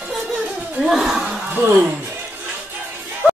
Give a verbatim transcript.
Boom.